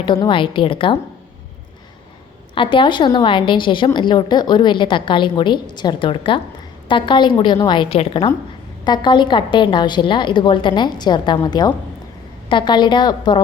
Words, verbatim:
ഇട്ടൊന്ന് വഴറ്റിയെടുക്കാം. അത്യാവശ്യം ഒന്ന് വഴണ്ടതിന് ശേഷം ഇതിലോട്ട് ഒരു വലിയ തക്കാളിയും കൂടി ചേർത്ത് കൊടുക്കുക. തക്കാളിയും കൂടി ഒന്ന് വഴറ്റിയെടുക്കണം. തക്കാളി കട്ട് ചെയ്യേണ്ട ആവശ്യമില്ല, ഇതുപോലെ തന്നെ ചേർത്താൽ മതിയാവും. തക്കാളിയുടെ പുറം